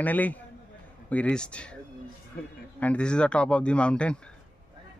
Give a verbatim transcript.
Finally we reached, and this is the top of the mountain.